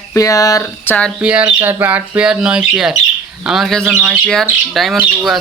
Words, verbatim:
Pair, চার pair, চার pair, আট পেয়ার, নয় পেয়ার। আমার কাছে নয় পেয়ার ডায়মন্ড ঘুঘু আছে।